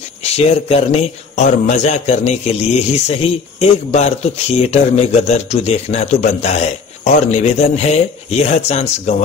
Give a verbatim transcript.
Share करने और मजा करने के लिए ही सही एक बार तो थिएटर में गदर टू देखना तो बनता है। और निवेदन है, यह चांस गंवा